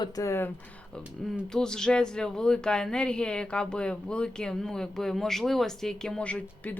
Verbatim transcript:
От туз жезлів, велика енергія, яка би великі, ну, якби можливості, які можуть під